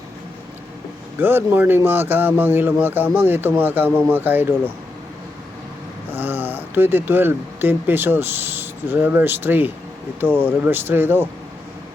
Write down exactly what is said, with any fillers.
Good morning mga kaamang, hello mga kaamang. Ito mga kaamang mga ka-idolo, uh, twenty twelve ten pesos reverse three. Ito reverse three ito.